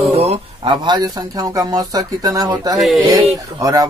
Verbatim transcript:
तो अभाज्य संख्याओं का मौसा कितना होता है? एक। और